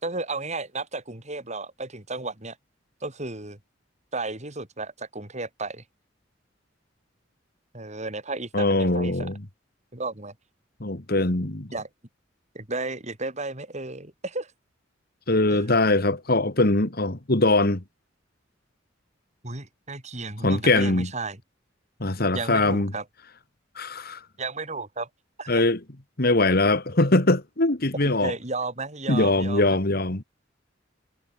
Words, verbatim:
ก็คือเอาง่ายๆนับจากกรุงเทพเราอะไปถึงจังหวัดเนี่ยก็คือไกลที่สุดละจากกรุงเทพไปเออในภาคอีสานในภาคอีสานโอ้นึกออกไหมโอ้เป็นอยากอยากได้อยากได้ใบไหมเอ่ย เออได้ครับเอาเอาเป็นอ๋ออุดรอุ้ยใกล้เคียงอุดรแต่ก็ขอนแก่นยังไม่ใช่มหาสารยังไม่คามถูกครับยังไม่ถูกครับ เอ้ยไม่ไหวแล้วครับคิดไม่อ เอออกยอมไหมยอยมมยอมยอมยอม